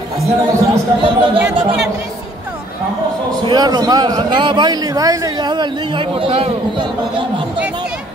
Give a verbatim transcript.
Mira nomás, andaba baile y baile y dejaba al niño ahí botado.